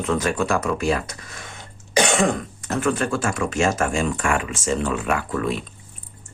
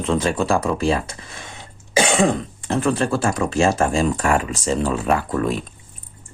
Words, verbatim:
Într-un trecut apropiat. Într-un trecut apropiat avem carul, semnul racului.